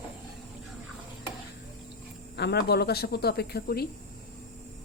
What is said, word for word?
আমরা বলক আসা পর্যন্ত অপেক্ষা করি।